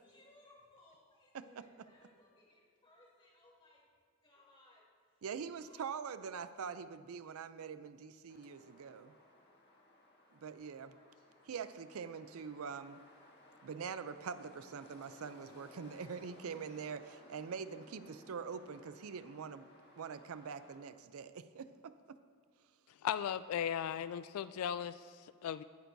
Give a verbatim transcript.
Yeah, he was taller than I thought he would be when I met him in D C years ago. But yeah, he actually came into um, Banana Republic or something. My son was working there, and he came in there and made them keep the store open because he didn't want to want to come back the next day. I love A I, and I'm so jealous of